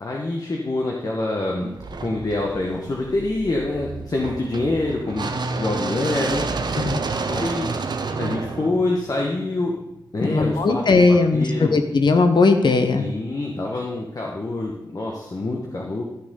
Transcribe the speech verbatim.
Aí chegou naquela, convidei ela para ir numa sorveteria, né, sem muito dinheiro, como igual mulher, né, e a gente foi, saiu, né, Uma uns boa papos ideia, uma bateu. sorveteria é uma boa ideia. Sim, estava um calor, nossa, muito calor.